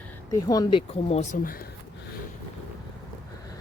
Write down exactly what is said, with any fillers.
ਤੇ ਹੁਣ ਦੇਖੋ ਮੌਸਮ